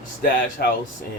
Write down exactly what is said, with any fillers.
stash house and